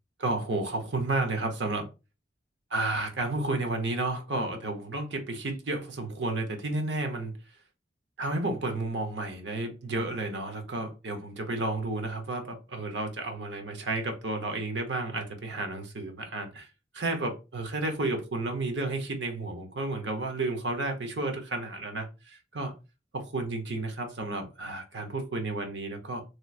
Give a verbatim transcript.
ก็ โอ้โฮ ขอบคุณมากเลยครับสำหรับ อ่า การพูดคุยในวันนี้เนาะ ก็เดี๋ยวผมต้องเก็บไปคิดเยอะพอสมควรเลย แต่ที่แน่ ๆ มันทำให้ผมเปิดมุมมองใหม่ได้เยอะเลยเนาะ แล้วก็เดี๋ยวผมจะไปลองดูนะครับว่าแบบ เออ เราจะเอาอะไรมาใช้กับตัวเราเองได้บ้าง อาจจะไปหาหนังสือมาอ่าน แค่แบบ เออ แค่ได้คุยกับคุณแล้วมีเรื่องให้คิดในหัว ผมก็เหมือนกับว่าลืมเขาได้ไปชั่วขณะแล้วนะ ก็ขอบคุณจริง ๆ นะครับสำหรับ อ่า การพูดคุยในวันนี้ แล้วก็